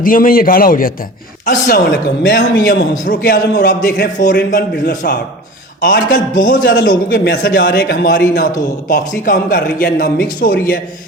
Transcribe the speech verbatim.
सर्दियों में ये गाढ़ा हो जाता है। अस्सलाम वालेकुम, मैं हूं मियां मोहम्मद फ़ारूक आज़म और आप देख रहे हैं four in one business art. आजकल बहुत ज़्यादा लोगों के मैसेज आ रहे हैं कि हमारी ना तो अपॉक्सी काम कर रही है, ना मिक्स हो रही है,